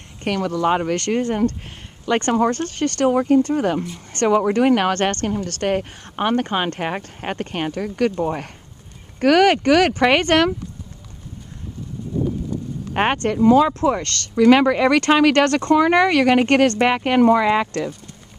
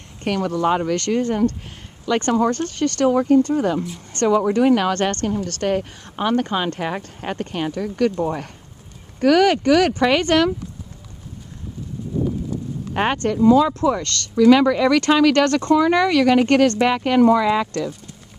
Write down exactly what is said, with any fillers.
came with a lot of issues, and like some horses, she's still working through them. So what we're doing now is asking him to stay on the contact at the canter. Good boy. Good, good. Praise him. That's it. More push. Remember, every time he does a corner, you're going to get his back end more active.